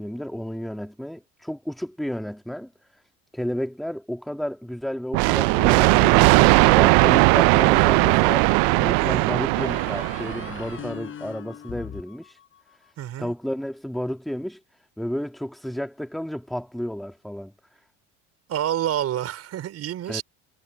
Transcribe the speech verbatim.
Onun yönetmeni çok uçuk bir yönetmen. Kelebekler o kadar güzel ve o kadar barut ara- arabası devrilmiş. Hı hı. Tavukların hepsi barut yemiş ve böyle çok sıcakta kalınca patlıyorlar falan. Allah Allah. İyiymiş. Evet.